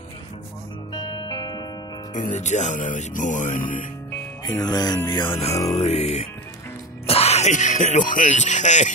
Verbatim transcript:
In the town I was born, in a land beyond Halloween. I just want to say